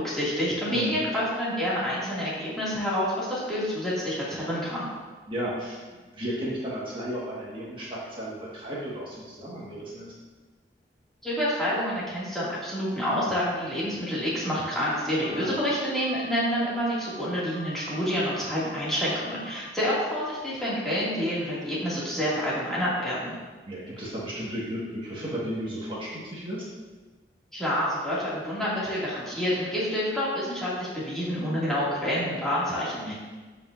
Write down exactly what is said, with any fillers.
Berücksichtigt und Medien greifen dann gerne einzelne Ergebnisse heraus, was das Bild zusätzlich verzerren kann. Ja, wie erkenne ich dann als Laie, ob eine Nebenschlagzeile übertreibt oder aus dem Zusammenhang gerissen ist? So Übertreibungen erkennst du an absoluten Aussagen wie Lebensmittel X macht krank. Seriöse Berichte nehmen, nennen dann immer die zugrunde liegenden Studien und zeigen Einschränkungen. Sehr vorsichtig, wenn Quellen fehlen und Ergebnisse zu sehr verallgemeinert werden. Ja, gibt es da bestimmte Be Begriffe, bei denen du sofort stutzig wirst? Klar, so Wörter wie Wundermittel, garantiert, entgiftet oder auch wissenschaftlich bewiesen, ohne genaue Quellen und Warnzeichen.